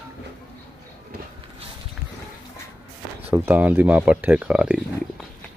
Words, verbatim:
सुल्तान दी मां पट्ठे खा रही है।